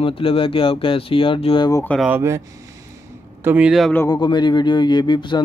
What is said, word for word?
मतलब है कि आपका एस सी आर जो है वो ख़राब है। तो उम्मीद है आप लोगों को मेरी वीडियो ये भी पसंद